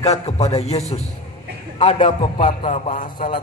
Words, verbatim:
dekat kepada Yesus. Ada pepatah bahasa Latin